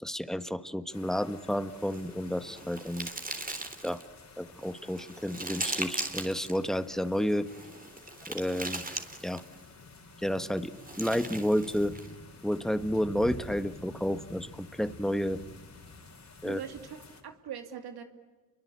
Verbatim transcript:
dass die einfach so zum Laden fahren konnten und das halt, ähm, ja, einfach austauschen könnten günstig. Und jetzt wollte halt dieser neue, ähm, ja, der das halt leiten wollte, wollte halt nur Neuteile verkaufen, also komplett neue, äh, Solche Toxic Upgrades hat er dann